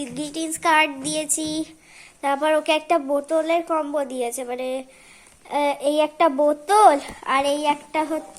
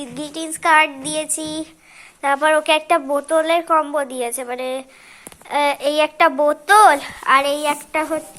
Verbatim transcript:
greetings card দিয়েছি, তারপর ওকে একটা বোতলের কম্বো দিয়েছে, মানে এই একটা বোতল আর এই একটা হচ্ছে